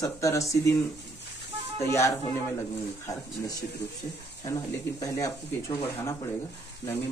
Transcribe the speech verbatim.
सत्तर अस्सी दिन तैयार होने में लगेंगे खार निश्चित रूप से, है ना। लेकिन पहले आपको केचुआ बढ़ाना पड़ेगा, नमी